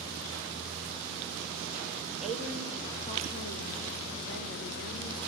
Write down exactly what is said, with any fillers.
Aiden,